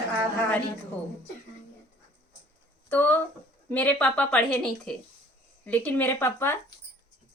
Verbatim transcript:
आधारित हो। तो मेरे पापा पढ़े नहीं थे, लेकिन मेरे पापा